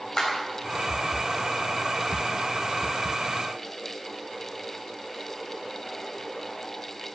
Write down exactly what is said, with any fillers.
(no speech)